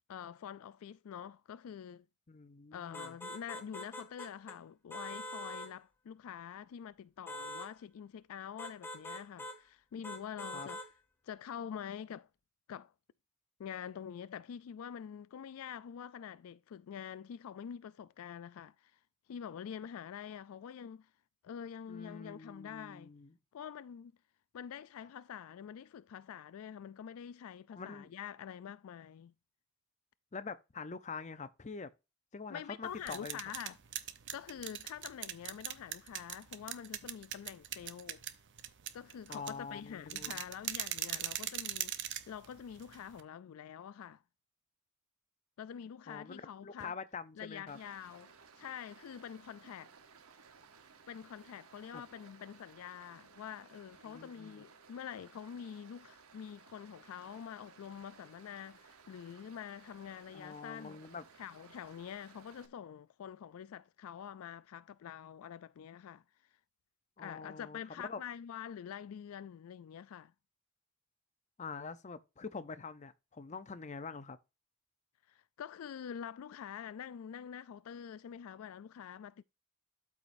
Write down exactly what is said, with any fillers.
เอ่อ Front Office เนาะ ก็คือ อืเอ่อ ม หน้า อยู่หน้าเคาน์เตอร์อะค่ะ ไว้คอยรับลูกค้าที่มาติดต่อ หรือว่าเช็กอินเช็กเอาต์ อะไรแบบเนี้ยค่ะ ไม่รู้ว่าเราจะ ครับ จะเข้าไหมกับ กับงานตรงนี้ แต่พี่คิดว่ามันก็ไม่ยาก เพราะว่าขนาดเด็กฝึกงานที่เขาไม่มีประสบการณ์น่ะค่ะ ที่แบบว่าเรียนมหาลัยอะ เขาก็ยัง เออ ยัง อืยัง ยังทำได้ ม เพราะว่ามัน มันได้ใช้ภาษาเนี่ย มันได้ฝึกภาษาด้วยอะค่ะ มันก็ไม่ได้ใช้ภาษมัาน ยากอะไรมากมาย แล้วแบบฐานลูกค้า เงี้ยครับ พี่แบบ เรียกว่าอะไไมร ่ เขไามาติดต่อ ม่ต้องหาลเูกคเอง้าเหรอครับ? ค่ะ ก็คือถ้าตำแหน่งเนี้ยไม่ต้องหาลูกค้า เพราะว่ามันก็จะมีตำแหน่งเซลส์ ก็คือเขอ๋าก็จะไปหาลูกค้า อ แล้วอีกอย่างหนึ่งอะ เราก็จะมี เราก็จะมีลูกค้าของเราอยู่แล้วอะค่ะ เราจะมีลูกคอ๋อ ้าเปท็ีน่แบเขบาพลูกคั้ากประจำใช่ระยะไหมครับ? ยาว ใช่ คือเป็น คอนแทรกต์ เป็น คอนแทรกต์ เขาเรียกวครับ ่าเป็น เป็นสัญญาว่า เออ เขาอืจะมี ม เมื่อไหร่เขามีลูก มีคนของเขามาอบรม มาสัมมนา หรือมาทำงานระอ๋อ ยะสั้นแบบ แถว แถวเนี้ย เขาก็จะส่งคนของบริษัทเขาอะมาพักกับเรา อะไรแบบเนี้ยค่ะ อ๋อ อ่า อาจจะไปพครับ แักรล้วแบบ ายวัน หรือรายเดือน อะไรอย่างเงี้ยค่ะ อ่า แล้วสำหรับ คือผมไปทำเนี่ย ผมต้องทำยังไงบ้างเหรอครับ? ก็คือรับลูกค้าอะ นั่ง นั่งหน้าเคาน์เตอร์ ใช่ไหมคะ เวลาลูกค้ามาติด